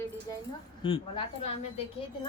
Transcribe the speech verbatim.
Design গলাটা আমরা দেখিয়ে দিলাম।